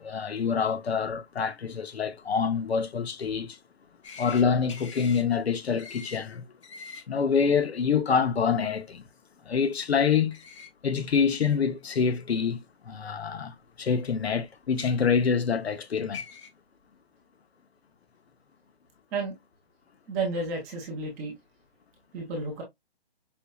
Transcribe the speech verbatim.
uh, your avatar practices like on virtual stage or learning cooking in a digital kitchen, you know, where you can't burn anything. It's like education with safety uh, safety net which encourages that experiment. And then there's accessibility. People look up.